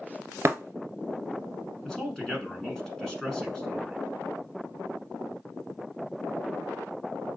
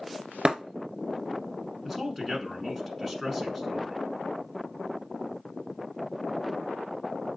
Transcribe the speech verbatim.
It's altogether a most distressing story.